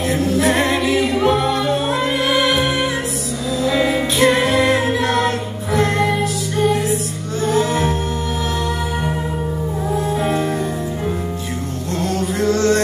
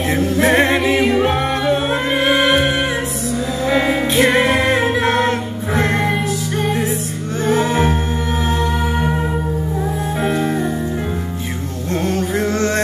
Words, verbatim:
And many words cannot quench this love. You won't relax.